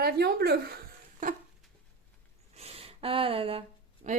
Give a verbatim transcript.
La vie en bleu. Ah là là.